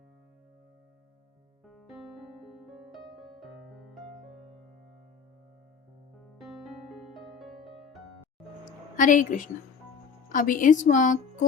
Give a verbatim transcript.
हरे कृष्णा। अभी इस वक्त